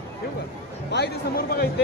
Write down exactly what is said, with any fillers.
बाईच्या समोर बघा इथे